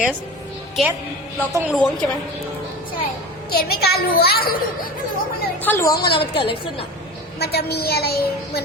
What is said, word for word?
เกสเกสเราต้องล้วงใช่ไหมใช่เกสไม่การล้วงล้วงมาเลยถ้าล้วงมันจะมันเกิดอะไรขึ้นอ่ะมันจะมีอะไรเหมือน